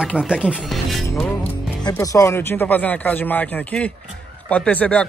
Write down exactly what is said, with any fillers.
máquina até que enfim. De novo. Aí pessoal, o Niltinho tá fazendo a casa de máquina aqui. Você pode perceber a